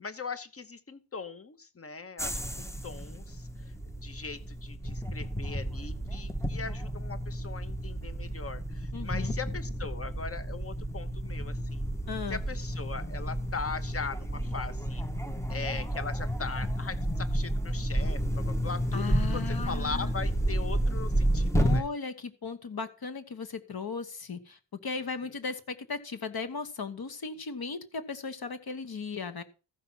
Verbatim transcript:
Mas eu acho que existem tons, né, acho que tem tons de jeito de de escrever ali que que ajudam uma pessoa a entender melhor. Mas se a Uhum. pessoa agora é um outro ponto meu, assim, se a Hã. pessoa ela tá já numa fase, eh, que ela já tá: "Ai, tô de saco cheio do meu chefe, blá-blá-blá", tudo que você falar Ah. vai ter outro sentido, né. Olha, que ponto bacana que você trouxe, porque aí vai muito da expectativa, da emoção, do sentimento que a pessoa está naquele dia, né.